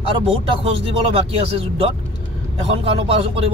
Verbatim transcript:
আৰু বহুতটা খোজ দিবলৈ বাকি আছে যুদ্ধত এখন কানো পাৰচন কৰিব